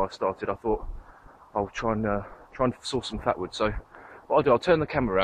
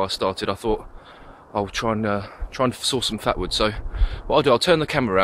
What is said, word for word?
I started, I thought I'll try and uh, try and source some fatwood. So what I'll do, I'll turn the camera around.